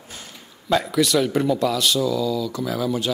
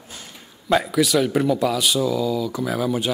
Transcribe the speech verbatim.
Beh, questo è il primo passo, come avevamo già